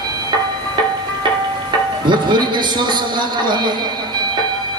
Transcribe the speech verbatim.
भोजपुरी के स्वर सम्राट कहले